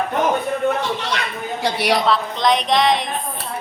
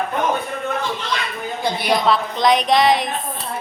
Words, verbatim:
Baklay guys.